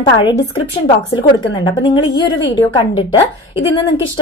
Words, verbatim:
താഴെ ഡിസ്ക്രിപ്ഷൻ ബോക്സിൽ കൊടുക്കുന്നുണ്ട്. അപ്പൊ നിങ്ങൾ ഈ ഒരു വീഡിയോ കണ്ടിട്ട് ഇതിന് നിങ്ങൾക്ക്